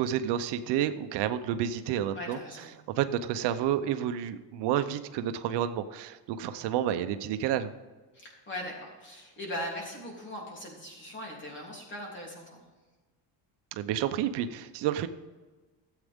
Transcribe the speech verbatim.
Causer de l'anxiété ou carrément de l'obésité, hein, Ouais, tu maintenant. raison. En fait, notre cerveau évolue moins vite que notre environnement. Donc forcément, bah, il y a des petits décalages. Ouais, d'accord. Et bah, merci beaucoup, hein, pour cette discussion, elle était vraiment super intéressante, hein. Mais je t'en prie et puis si dans le fut